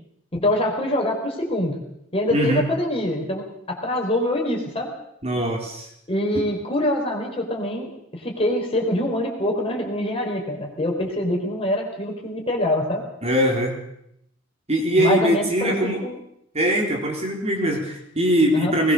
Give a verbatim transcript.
Então eu já fui jogar pro segundo. E ainda teve a Uhum. pandemia. Então atrasou o meu início, sabe? Nossa. E curiosamente eu também fiquei cerca de um ano e pouco na na engenharia, cara. Até eu perceber que não era aquilo que me pegava, sabe? Aham. E, e aí, Mais ou menos medicina, parecido como. com. É, então, parecido comigo mesmo. E, e para Aham.